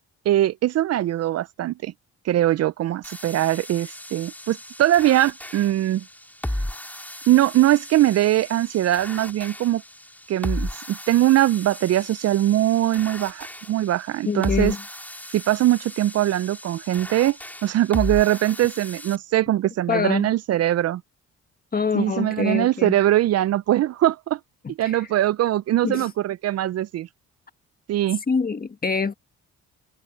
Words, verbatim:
Eh, eso me ayudó bastante, creo yo, como a superar, este, pues todavía, mm, no no es que me dé ansiedad, más bien como que, mm, s tengo una batería social muy, muy baja, muy baja. Entonces, Entiendo. si paso mucho tiempo hablando con gente, o sea, como que de repente se me no sé, como que se me Apaga. drena el cerebro. Sí, se Oh, me okey, drena el okey. cerebro y ya no puedo ya no puedo, como que no se me ocurre qué más decir. Sí. Sí, eh